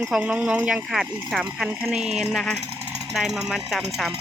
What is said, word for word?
ของน้องๆยังขาดอีก สามพัน คะแนนนะคะได้มามัดจำสาม